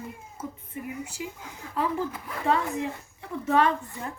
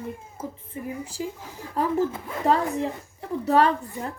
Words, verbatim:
kutusu gibi bir şey. Ama bu daha ziyade bu daha güzel.